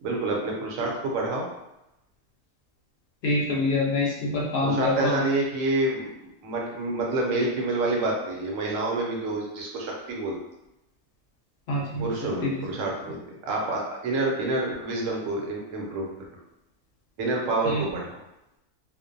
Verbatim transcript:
बिल्कुल अपने पुरुषार्थ को बढ़ाओ। ठीक है भैया, मैं इसके ऊपर काम पुरुषार्थ करता ऐसा हूँ। नहीं है कि ये मत, मतलब मेल फीमेल वाली बात नहीं है, महिलाओं में भी जो जिसको शक्ति बोलते हैं, हाँ जी, पुरुषों में शक्ति भी जी। पुरुषार्थ बोलते हैं। आप इनर इनर विजडम को इम्प्रूव करो, इनर पावर को हम्म। बढ़ाओ।